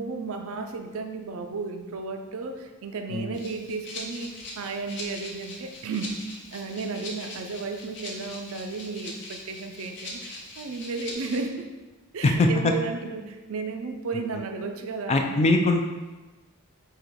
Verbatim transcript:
నువ్వు మహా సిగ్గండి బాబు ఇంట్రోవర్ట్. ఇంకా నేనే హ్మ్. లీడ్ తీసుకొని హాయ్ అండి అది ఇది అంటే ఆహ్, నేను అడిగిన యాస్ ఎ వైఫ్ మీకు ఎలా ఉండాలి? మీ ఎక్స్‌పెక్టేషన్స్ ఏంటి అని. ఆ! ఏం లేదు ఏం లేదు. ఏం లేదంటే నేనేమో పోనీ ఓకే. నన్ను అడగొచ్చు కదా! అయ్ మీకున్